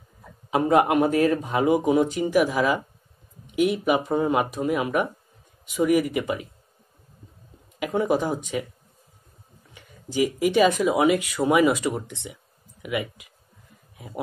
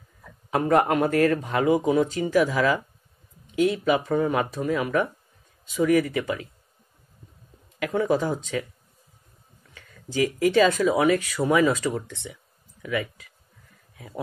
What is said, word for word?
আমরা আমাদের ভালো কোনো চিন্তাধারা এই প্ল্যাটফর্মের মাধ্যমে আমরা ছড়িয়ে দিতে পারি। এখন কথা হচ্ছে যে এটা আসলে অনেক সময় নষ্ট করতেছে, রাইট?